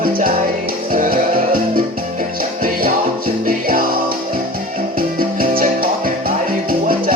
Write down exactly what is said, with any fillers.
ใจเธอฉันไม่ยอมฉันไม่ยอมจะขอแค่ไปหัวใจ